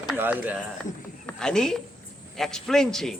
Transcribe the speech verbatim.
కాదురా అని ఎక్స్ప్లెయిన్ చేయి.